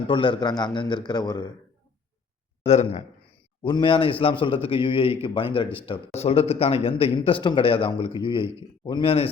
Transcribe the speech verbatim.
கண்ட்ரோலில் இருக்கிறாங்க அங்கங்கே இருக்கிற ஒரு அதருங்க. உண்மையான இஸ்லாம் சொல்கிறதுக்கு யூஏஇக்கு பயங்கர டிஸ்டர்ப், சொல்கிறதுக்கான எந்த இன்ட்ரெஸ்ட்டும் கிடையாது அவங்களுக்கு. யூஏஇக்கு உண்மையான